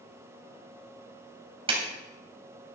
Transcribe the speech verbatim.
(no speech)